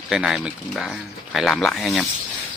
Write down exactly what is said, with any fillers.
Cây này mình cũng đã phải làm lại anh em.